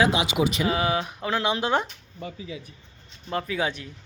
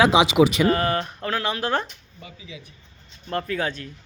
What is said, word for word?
কাজ করছেন? আপনার নাম দাদা? বাপি গাজী। বাপি গাজী।